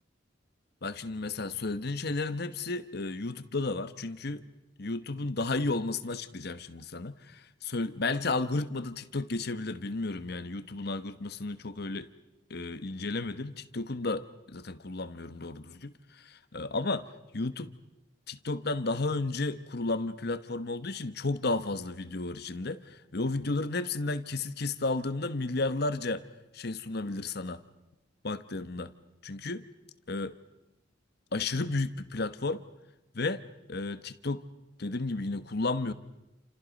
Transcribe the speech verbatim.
Bak şimdi mesela söylediğin şeylerin hepsi e, YouTube'da da var. Çünkü YouTube'un daha iyi olmasını açıklayacağım şimdi sana. Söyle- belki algoritmada TikTok geçebilir bilmiyorum yani. YouTube'un algoritmasını çok öyle e, incelemedim. TikTok'un da zaten kullanmıyorum doğru düzgün. E, ama YouTube TikTok'tan daha önce kurulan bir platform olduğu için çok daha fazla video var içinde. Ve o videoların hepsinden kesit kesit aldığında milyarlarca şey sunabilir sana baktığında. Çünkü e, aşırı büyük bir platform ve e, TikTok dediğim gibi yine kullanmıyorum.